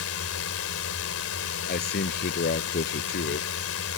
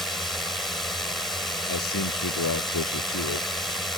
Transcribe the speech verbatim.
I've seen people act quicker to it.